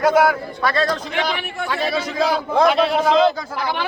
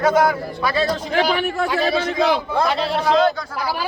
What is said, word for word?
পাঁচ হাজার